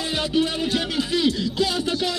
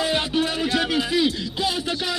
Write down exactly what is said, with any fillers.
A duelo de M C, Costa, cara.